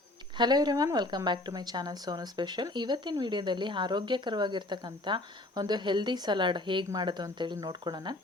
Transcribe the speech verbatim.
Hello everyone, welcome back to my channel Sonu special. ಇವತ್ತಿನ ವಿಡಿಯೋದಲ್ಲಿ ಆರೋಗ್ಯಕರವಾಗಿರ್ತಕ್ಕಂಥ ಒಂದು ಹೆಲ್ದಿ ಸಲಾಡ್ ಹೇಗೆ ಮಾಡೋದು ಅಂತೇಳಿ ನೋಡ್ಕೊಳ್ಳೋಣ.